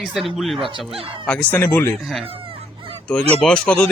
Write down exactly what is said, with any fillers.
পাকিস্তানি বুলির বাচ্চা ভাই। পাকিস্তানি বুলির? হ্যাঁ। তো এগুলো বয়স কত?